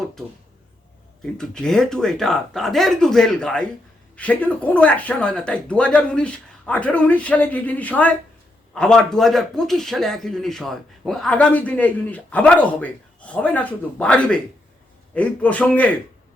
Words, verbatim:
হতো, কিন্তু যেহেতু এটা তাদের দুধের গাই সেই জন্য কোনো অ্যাকশন হয় না। তাই দু হাজার উনিশ আঠেরো উনিশ সালে যে জিনিস হয় আবার দু হাজার পঁচিশ সালে একই জিনিস হয় এবং আগামী দিনে এই জিনিস আবারও হবে, হবে না শুধু বাড়বে। এই প্রসঙ্গে